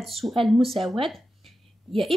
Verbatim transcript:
سؤال مساواة، يا